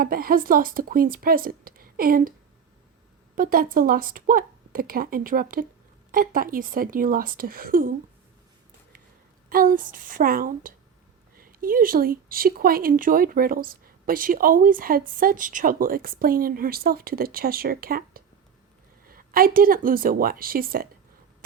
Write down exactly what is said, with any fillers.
Rabbit has lost the Queen's present, and—" "But that's a lost what?" the cat interrupted. "I thought you said you lost a who?" Alice frowned. Usually she quite enjoyed riddles, but she always had such trouble explaining herself to the Cheshire Cat. "I didn't lose a what," she said.